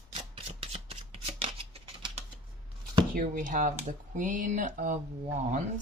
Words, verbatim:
Here we have the Queen of Wands.